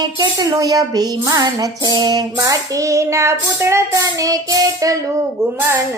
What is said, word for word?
કેટલું અભિમાન છે, માટીના પૂતળા તને કેટલું ગુમાન